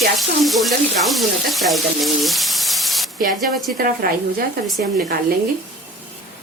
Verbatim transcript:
प्याज को हम गोल्डन ब्राउन होने तक फ्राई कर लेंगे। प्याज जब अच्छी तरह फ्राई हो जाए तब इसे हम निकाल लेंगे।